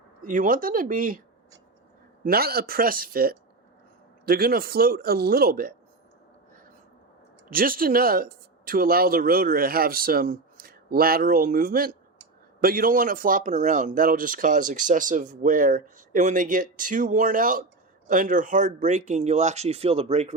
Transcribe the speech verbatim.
You want them to be not a press fit. They're going to float a little bit. Just enough to allow the rotor to have some lateral movement, but you don't want it flopping around. That'll just cause excessive wear. And when they get too worn out under hard braking, you'll actually feel the brake